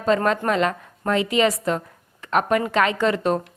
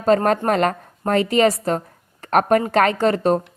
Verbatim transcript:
परमात्माला माहिती असतं आपण काय करतो